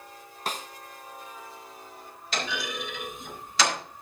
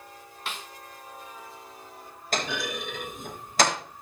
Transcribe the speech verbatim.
(no speech)